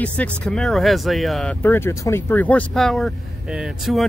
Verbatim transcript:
E six Camaro has a uh, three hundred twenty-three horsepower and two hundred